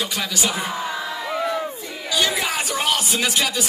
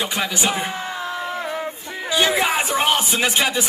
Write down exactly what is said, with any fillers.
Don't clap this up here. You guys are awesome. Let's clap this.